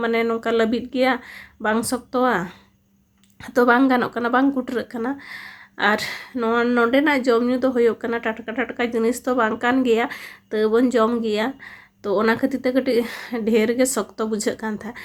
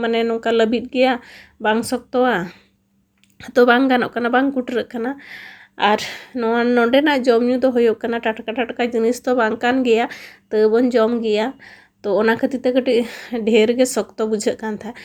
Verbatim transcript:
ᱢᱟᱱᱮ ᱱᱚᱝᱠᱟ ᱞᱟᱹᱵᱤᱫ ᱜᱮᱭᱟ, ᱵᱟᱝ ᱥᱚᱠᱛᱚᱣᱟ, ᱛᱚ ᱵᱟᱝ ᱜᱟᱱᱚᱜ ᱠᱟᱱᱟ, ᱵᱟᱝ ᱠᱩᱴᱨᱟᱹᱜ ᱠᱟᱱᱟ। ᱟᱨ ᱱᱚᱣᱟ ᱱᱚᱰᱮᱱᱟᱜ ᱡᱚᱢ ᱧᱩ ᱫᱚ ᱦᱩᱭᱩᱜ ᱠᱟᱱᱟ ᱴᱟᱴᱠᱟ ᱴᱟᱴᱠᱟ ᱡᱤᱱᱤᱥ ᱫᱚ ᱵᱟᱝ ᱠᱟᱱ ᱜᱮᱭᱟ, ᱛᱚ ᱵᱚᱱ ᱡᱚᱢ ᱜᱮᱭᱟ। ᱛᱚ ᱚᱱᱟ ᱠᱷᱟᱹᱛᱤᱨ ᱛᱮ ᱠᱟᱹᱴᱤᱡ ᱰᱷᱮᱨ ᱜᱮ ᱥᱚᱠᱛᱚ ᱵᱩᱡᱷᱟᱹᱜ ᱠᱟᱱ ᱛᱟᱦᱮᱸᱫ।